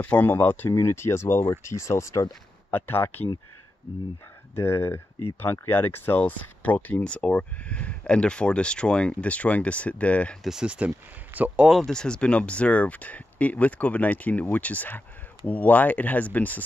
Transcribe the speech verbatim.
a form of autoimmunity as well, where T cells start attacking um, the pancreatic cells, proteins, or and therefore destroying destroying the, the the system. So all of this has been observed with COVID nineteen, which is why it has been suspended